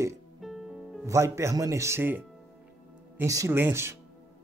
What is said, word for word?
vai permanecer em silêncio